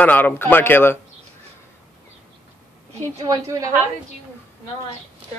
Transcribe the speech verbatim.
Come on, Autumn. Come uh, on, Kayla. He went to another. How did you not?